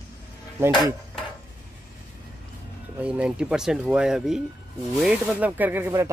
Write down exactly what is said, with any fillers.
Ninety तो भाई ninety percent हुआ है अभी। वेट मतलब कर करके मेरा